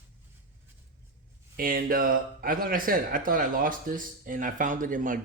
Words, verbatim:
And uh, I, like I said, I thought I lost this, and I found it in my